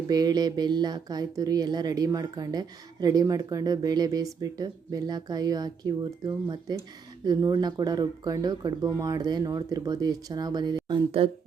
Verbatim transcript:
ಬೇಳೆ ಬೆಲ್ಲ ಕಾಯಿ ತುರಿ ಎಲ್ಲ ರೆಡಿ ಮಾಡ್ಕೊಂಡೆ ರೆಡಿ ಮಾಡ್ಕೊಂಡು ಬೇಳೆ ಬೇಯಿಸ್ಬಿಟ್ಟು ಬೆಲ್ಲ ಕಾಯಿ ಹಾಕಿ ಹುರಿದು ಮತ್ತು ನೂರನ್ನ ಕೂಡ ರುಬ್ಕೊಂಡು ಕಡುಬು ಮಾಡಿದೆ. ನೋಡ್ತಿರ್ಬೋದು ಎಷ್ಟು ಚೆನ್ನಾಗಿ ಬಂದಿದೆ ಅಂತ.